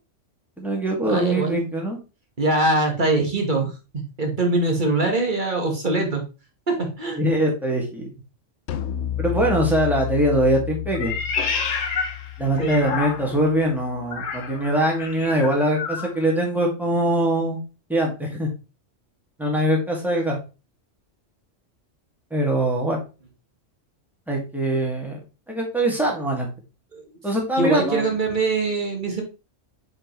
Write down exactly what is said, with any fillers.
Si no me equivoco, Ah, ya igual. dos mil veintiuno. Ya está viejito. En términos de celulares, ya obsoleto. Y está viejito. Pero bueno, o sea, la batería todavía está impecable. La Sí. pantalla también está súper bien, no, no tiene daño ni nada. Igual la carcasa que le tengo es como gigante, no una carcasa de gato. Pero bueno, hay que, hay que actualizar nomás la cuestión. Entonces estaba Igual quiero mirando. cambiarme mi,